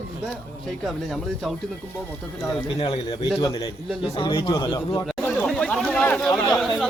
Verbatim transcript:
ഷെയ്ക്കാവില്ല, നമ്മൾ ചവിട്ടി നിൽക്കുമ്പോൾ മൊത്തത്തിലാവില്ല.